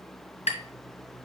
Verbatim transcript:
(no speech)